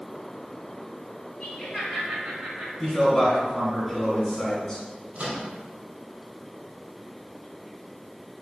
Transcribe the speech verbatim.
He fell back upon her pillow in silence.